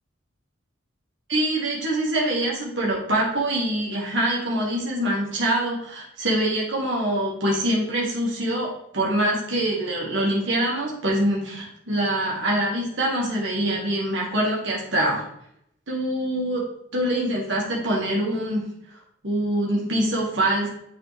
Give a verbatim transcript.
Sí, de hecho sí se veía súper opaco y, ajá, y como dices, manchado, se veía como pues siempre sucio, por más que lo, lo limpiáramos, pues n- la, a la vista no se veía bien. Me acuerdo que hasta tú, tú le intentaste poner un, un piso falso